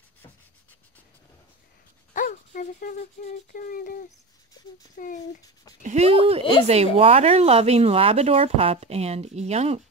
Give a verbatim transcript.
Oh, I forgot to do this. Who is a water-loving Labrador pup and young